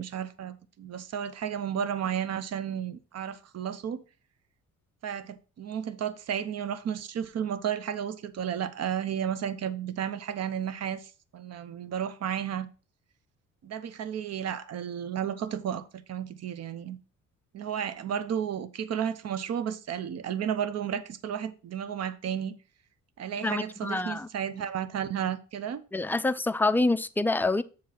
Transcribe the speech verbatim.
مش عارفة كنت بستورد حاجة من بره معينة عشان أعرف أخلصه، فكانت ممكن تقعد تساعدني ونروح نشوف في المطار الحاجة وصلت ولا لأ. هي مثلا كانت بتعمل حاجة عن النحاس وأنا بروح معاها. ده بيخلي لأ العلاقات تقوى أكتر كمان كتير، يعني اللي هو برضو أوكي كل واحد في مشروع، بس قل- قلبنا برضو مركز، كل واحد دماغه مع التاني. ألاقي حاجة فاهمك. تصادفني ما تساعدها أبعتها لها كده. للأسف صحابي مش كده قوي،